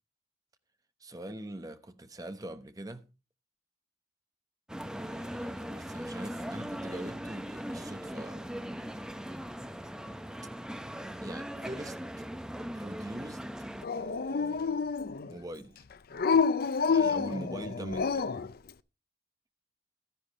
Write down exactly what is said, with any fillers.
سؤال كنت اتسألته قبل كده، بس مش عارف انا كنت جاوبته بالصدفة. يعني فيرست يوزد موبايل، يعني اول موبايل تم